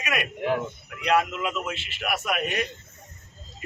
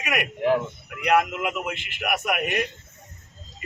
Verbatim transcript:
तर या आंदोलनाचं वैशिष्ट्य असं आहे